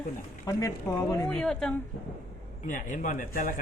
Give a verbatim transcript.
พันเม็ดพอบ่เนี่ยเยอะจังเนี่ยเห็นบอลเนี่ยแต่ละ